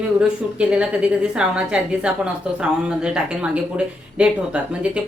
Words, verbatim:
video shoot केलेला कधी कधी श्रावणाच्या आधीचा पण असतो, श्रावणमध्ये टाकेल मागे पुढे डेट होतात, म्हणजे ते